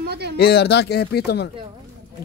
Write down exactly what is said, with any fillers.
Y de verdad que ese pisto me...